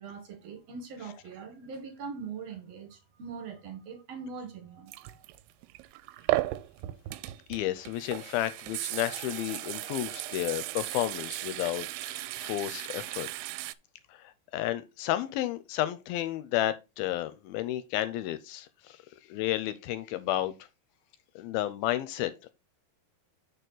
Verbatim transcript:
curiosity instead of fear, they become more engaged, more attentive, and more genuine. Yes, which in fact which naturally improves their performance without forced effort. And something something that uh, many candidates really think about, the mindset